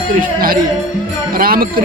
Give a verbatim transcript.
Krishna Hari Ram Krishna.